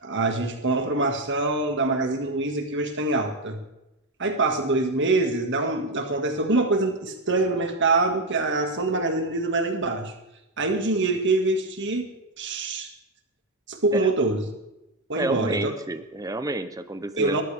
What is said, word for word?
A gente compra uma ação da Magazine Luiza que hoje está em alta. Aí passa dois meses, dá um, acontece alguma coisa estranha no mercado, que a ação da Magazine Luiza vai lá embaixo. Aí o dinheiro que eu investi, espumou todo. Foi embora. Realmente, então, realmente aconteceu. Eu não